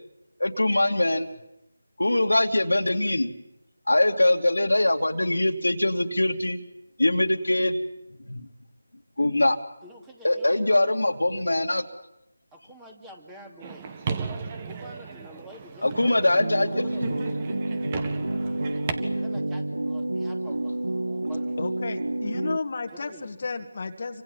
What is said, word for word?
a true man man who got here bending in. I calculate I want to give social security, you medicate, who not. Look at you are a bomb man. I come at jam bad way. I come at that. Okay, you know my tax return, my tax